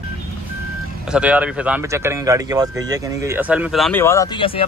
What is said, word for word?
अच्छा तो यार अभी फैजान भी चेक करेंगे गाड़ी की आवाज़ गई है कि नहीं गई। असल में फैजान भी आवाज़ आती है कैसे यार?